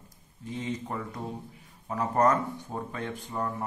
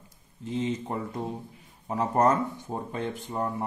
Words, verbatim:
E equal to one upon four pi epsilon